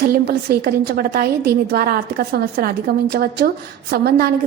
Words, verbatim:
చెల్లింపులు స్వీకరించబడతాయి. దీని ద్వారా ఆర్థిక సమస్యను అధిగమించవచ్చు. సంబంధానికి